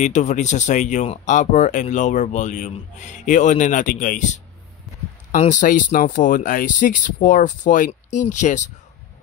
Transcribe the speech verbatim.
Dito pa rin sa side yung upper and lower volume. I-on na natin guys. Ang size ng phone ay six four point inches